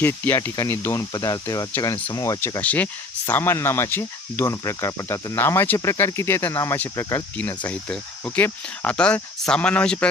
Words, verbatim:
हे या ठिकाणी दोन पदार्थवाचक आणि समवाचक असे सामान्य नामाचे दोन प्रकार पडतात. नामाचे प्रकार किती आहेत? नामाचे प्रकार तीनच आहेत. ओके. आता सामान्य नामाचे प्रकार